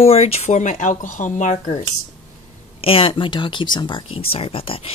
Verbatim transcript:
storage for my alcohol markers. And my dog keeps on barking. Sorry about that.